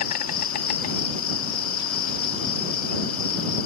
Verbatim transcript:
(no speech)